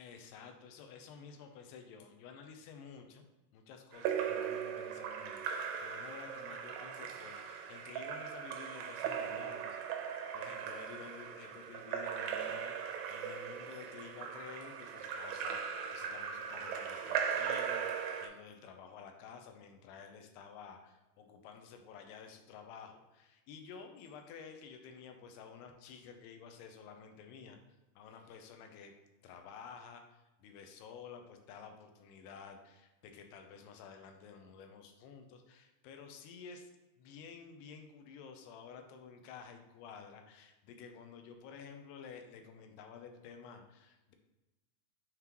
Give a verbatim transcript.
Exacto, eso, eso mismo pensé yo. Yo analicé mucho, muchas cosas que iban a ocurrir en ese momento, pero una de las que más yo pensé fue en que íbamos a vivir los dos engañados. Por ejemplo, él iba a vivir, él iba a vivir en, en el mundo de que iba a creer que su esposa estaba súper tranquila, yendo del trabajo a la casa, mientras él estaba ocupándose por allá de su trabajo. Y yo iba a creer que yo tenía pues a una chica que iba a ser solamente mía, a una persona que trabaja, vive sola, pues da la oportunidad de que tal vez más adelante nos mudemos juntos. Pero sí es bien, bien curioso, ahora todo encaja y cuadra, de que cuando yo, por ejemplo, le, le comentaba del tema